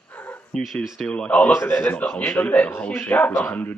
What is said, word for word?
New sheet of steel like oh, this. Oh, look at this. This is not a whole sheet. The whole sheet was one hundred.